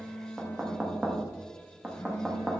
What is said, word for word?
(no speech)